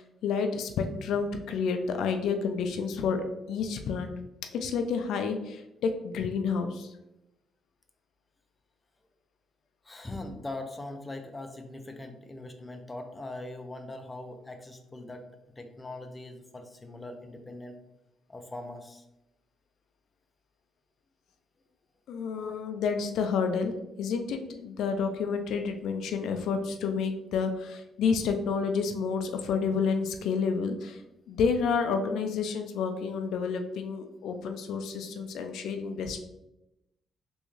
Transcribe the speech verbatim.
light spectrum to create the ideal conditions for each plant. It's like a high tech greenhouse. Huh, that sounds like a significant investment thought. I wonder how accessible that technology is for similar independent uh, farmers. Mm, that's the hurdle, isn't it? The documentary did mention efforts to make the these technologies more affordable and scalable. There are organizations working on developing open source systems and sharing best